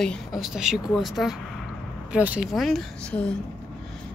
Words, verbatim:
Asta și cu asta vreau să-i vând, să